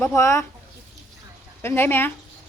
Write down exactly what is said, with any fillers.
บ่พอเป็นไงแม่